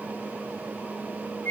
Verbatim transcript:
(no speech)